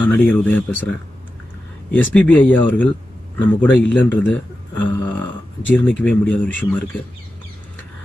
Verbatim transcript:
நடிகர் உதயா பேசுகிறேன். எஸ்பிபி ஐயா அவர்கள் நம்ம கூட இல்லைன்றது ஜீரணிக்கவே முடியாத ஒரு விஷயமா இருக்குது.